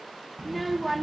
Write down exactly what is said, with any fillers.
No one